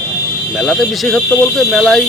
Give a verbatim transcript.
মেলাতে বিশেষত্ব বলতে মেলায়